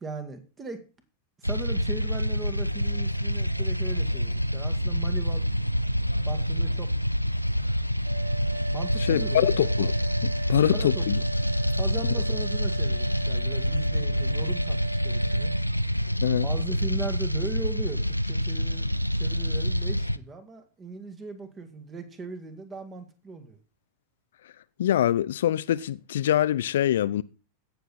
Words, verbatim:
Yani direkt sanırım çevirmenler orada filmin ismini direkt öyle çevirmişler. Aslında Manival baktığında çok mantıklı Şey bir para topu. Para para topu. topu. Kazanma sanatına çevirmişler biraz izleyince yorum katmışlar içine. He. Bazı filmlerde de öyle oluyor. Türkçe çeviri, çevirileri leş gibi ama İngilizceye bakıyorsun. Direkt çevirdiğinde daha mantıklı oluyor. Ya sonuçta ti- ticari bir şey ya bu.